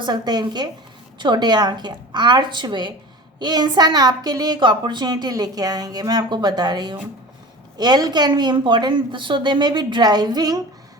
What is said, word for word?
सकते हैं इनके छोटे आँखें, आर्चवे, ये इंसान आपके लिए एक अपॉर्चुनिटी लेके आएंगे, मैं आपको बता रही हूँ। L can be important, so they may be driving